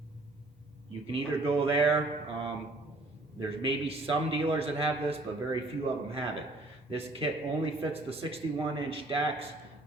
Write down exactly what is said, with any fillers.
You can either go there, um, there's maybe some dealers that have this, but very few of them have it. This kit only fits the sixty-one inch decks.